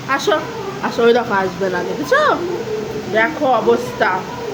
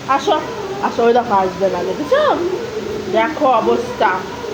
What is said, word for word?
আসো আসো, ওই দেখো আসবে না, দেখেছো? দেখো অবস্থা।